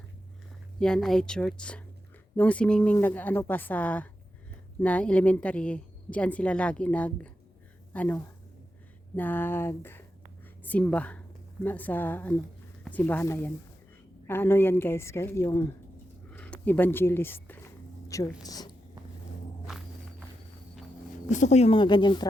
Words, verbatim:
Yan ay church. Nung si Mingming nag ano pa sa na elementary, diyan sila lagi nag ano nag simba sa ano simbahan na yan. Ano yan guys, yung Evangelist Church. Gusto ko yung mga ganyang tra